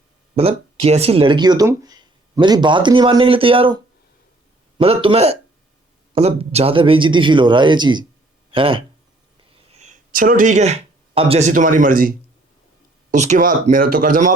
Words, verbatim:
मतलब कैसी लड़की हो तुम, मेरी बात ही नहीं मानने के लिए तैयार हो। मतलब तुम्हें मतलब ज्यादा बेइज्जती फील हो रहा है ये चीज है। चलो ठीक है, अब जैसी तुम्हारी मर्जी। उसके बाद मेरा तो कर्जा माफ